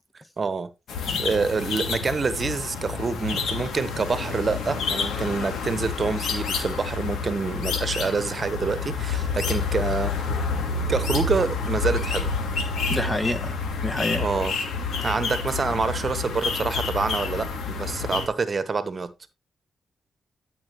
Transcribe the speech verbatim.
اه. آه، المكان لذيذ كخروج، ممكن ممكن كبحر لا، يعني ممكن انك تنزل تعوم فيه في البحر ممكن ما بقاش ألذ حاجه دلوقتي، لكن ك كخروجه ما زالت حلوه. دي حقيقة، دي حقيقة. اه. عندك مثلا، انا ما اعرفش راس البر بصراحه تبعنا ولا لا، بس اعتقد هي تبع دمياط.